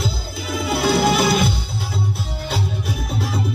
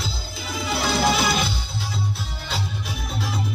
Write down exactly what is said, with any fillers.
(no speech)